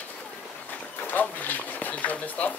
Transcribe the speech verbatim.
Oh, did you enjoy this stuff?